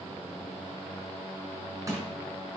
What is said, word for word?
(no speech)